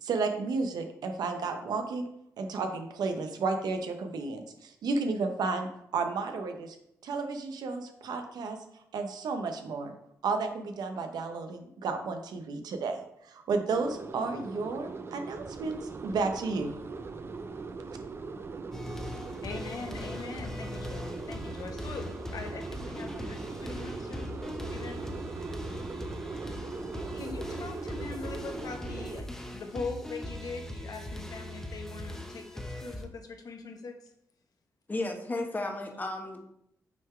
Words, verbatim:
select music, and find Got Walking and Talking playlists right there at your convenience. You can even find our moderators' television shows, podcasts, and so much more. All that can be done by downloading Got One T V today. Well, those are your announcements. Back to you. Amen, amen. Thank you, Joyce. All right, thank you. Can you talk to them really quick about the, the poll that you did, asking the family if they wanted to take the cruise with us for twenty twenty-six? Yes. Hey, family. Um,